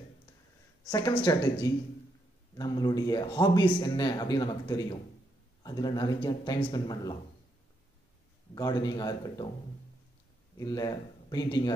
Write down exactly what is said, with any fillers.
Second strategy, நம்மளுடைய hobbies என்ன அப்படின்னு நமக்கு தெரியும். அதில் நிறைய டைம் ஸ்பெண்ட் பண்ணலாம். கார்டனிங்காக இருக்கட்டும், இல்லை பெயிண்டிங்காக